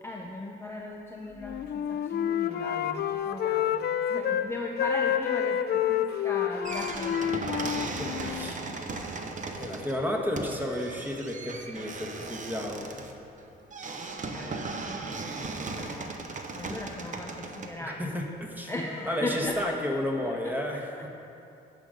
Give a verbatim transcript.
Eh, imparare il cellulare senza devo imparare prima che si la prima notte non ci siamo riusciti perché è finito il figliamo. Allora siamo molto stimolati. Vabbè, ci sta che uno muore, eh.